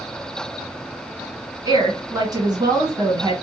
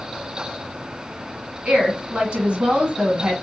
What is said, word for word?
Eric liked it as well as though it had